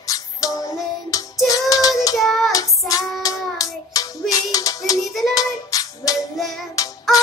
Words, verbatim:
falling to the dark side. We will leave the light, we'll live